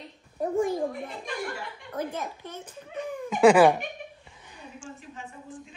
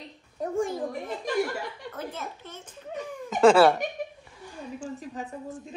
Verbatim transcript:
कौन सी भाषा बोलती